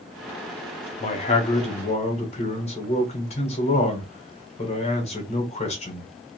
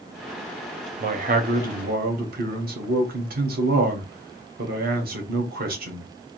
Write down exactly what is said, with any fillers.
My haggard and wild appearance awoke in Tinsalog, but I answered no question.